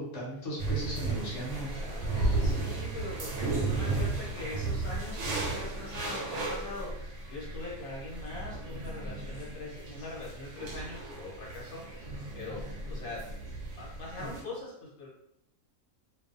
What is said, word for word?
tantos pesos en el océano. Sí, pero pues, una cuenta que esos años que pasado, yo estuve con alguien más, tuve una relación de tres, una relación de tres años que fracasó, pero, o sea, pasaron cosas, pues, pero